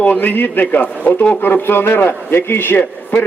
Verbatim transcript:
негідника, отого корупціонера, який ще перед